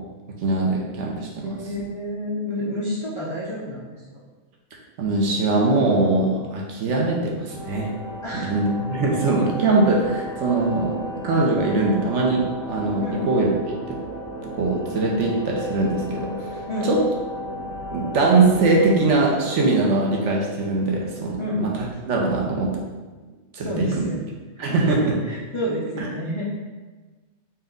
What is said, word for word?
沖縄でキャンプしてます。えー、む、虫とか大丈夫なんですか？虫はもう諦めてますね。うん。そう、キャンプ、その、彼女がいるんで、たまに、あの、行こうよって言って、こう、連れて行ったりするんですけど、ちょっと男性的な趣味なのは理解してるんで、そう、まあ大変だろうなと思って連れて行くんですけど。そうですよね。